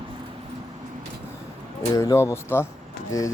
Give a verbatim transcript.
এই হইলো অবস্থা যে